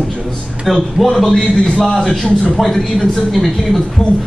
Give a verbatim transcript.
They'll want to believe these lies are true to the point that even Cynthia McKinney was proof